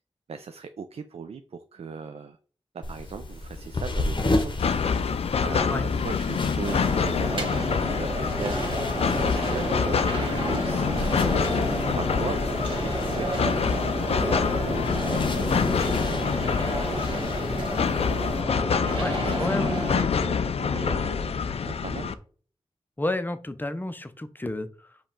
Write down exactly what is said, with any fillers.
Bah, ça serait OK pour lui pour que, heu, bah, par exemple, vous fassiez ça dans les bons sens. Ouais, voilà. Que derrière, heu, heu, que si tu fais un truc par rapport à toi, c'est que tu tu tu tu tu tu tu tu Ouais, tu ouais, ouais. fais tu fais tu fais tu fais pas mal. Ouais, non, totalement, surtout que